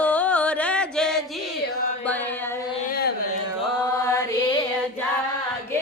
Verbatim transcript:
રજજી